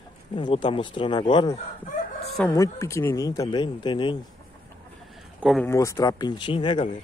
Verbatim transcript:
Não vou estar mostrando agora. São muito pequenininhos também, não tem nem como mostrar pintinho, né, galera?